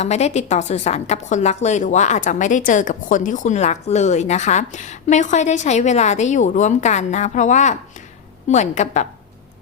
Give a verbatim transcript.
ไม่ได้ติดต่อสื่อสารกับคนรักเลยหรือว่าอาจจะไม่ได้เจอกับคนที่คุณรักเลยนะคะไม่ค่อยได้ใช้เวลาได้อยู่ร่วมกันนะเพราะว่าเหมือนกับแบบ